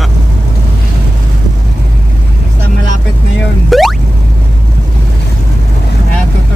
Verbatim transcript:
Basta malapit na yun.